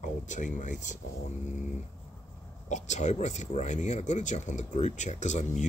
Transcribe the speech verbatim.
old teammates on October, I think we're aiming at. I've got to jump on the group chat because I muted